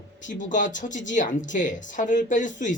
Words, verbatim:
피부가 처지지 않게 살을 뺄 수 있습니다.